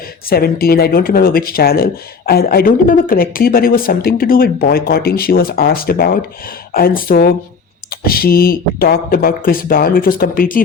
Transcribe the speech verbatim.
seventeen. I don't remember which channel, and I don't remember correctly, but it was something to do with boycotting she was asked about. And so she talked about Chris Brown, which was completely